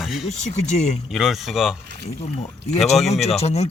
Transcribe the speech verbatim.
이거 씨 그지? 이럴 수가. 이거 뭐 이게 대박입니다. 전용